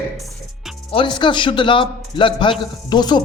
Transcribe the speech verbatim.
और इसका शुद्ध लाभ लगभग दो सौ